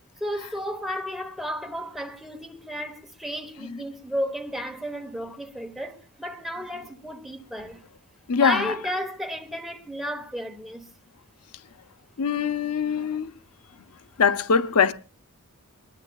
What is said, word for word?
So, so far we have talked about confusing trends, strange memes, broken dances, and broccoli filters. But now let's go deeper. Yeah. Why does the internet love weirdness? Mm, that's good question.